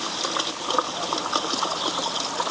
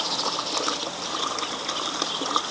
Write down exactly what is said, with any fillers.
(no speech)